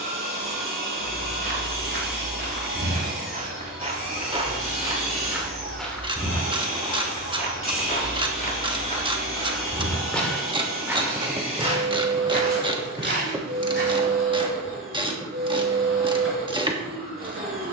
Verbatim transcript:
(no speech)